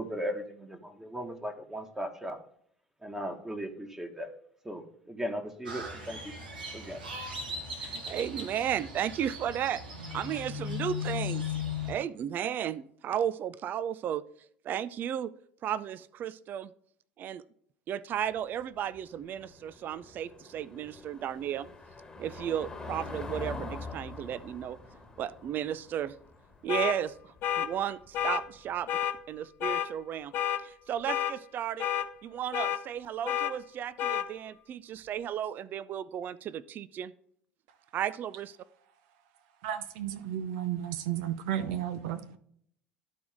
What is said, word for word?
bit of everything in your room. Your room is like a one-stop shop, and I really appreciate that. So again, I receive it, and thank you again. Amen. Thank you for that. I'm hearing some new things. Amen. Powerful, powerful. Thank you, Prophetess Crystal. And your title, everybody is a minister, so I'm safe to say Minister Darnell. If you're a prophet or whatever, next time you can let me know. But minister, yes, one-stop shop in the spiritual realm. So let's get started. You want to say hello to us, Jackie, and then Peaches say hello, and then we'll go into the teaching. Hi, Clarissa. Blessings, everyone. Blessings. I'm currently at work.